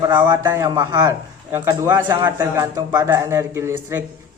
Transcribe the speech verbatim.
perawatan yang mahal. Yang kedua, sangat tergantung pada energi listrik.